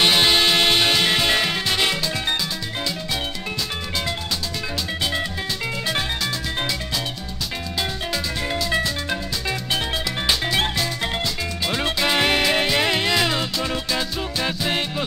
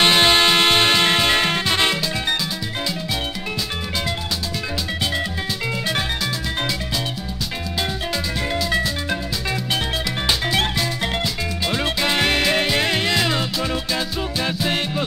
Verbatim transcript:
Koluka, eh, eh, eh, koluka, suka, seko,